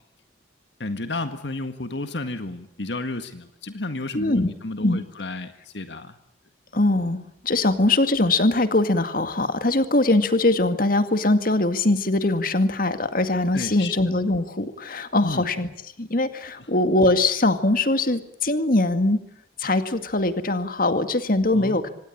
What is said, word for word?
感觉大部分用户都算那种比较热情的，基本上你有什么问题，嗯，他们都会嗯。出来解答。哦，这小红书这种生态构建得好好啊，它就构建出这种大家互相交流信息的这种生态了，而且还能对，吸引这么多是的。用户，哦，好嗯。神奇。因为我我小红书是今年才注册了一个账号，我之前都没有哦。看